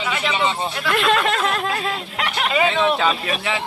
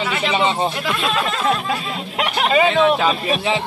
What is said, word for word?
Dito lang ako. Ayun o, champion yan.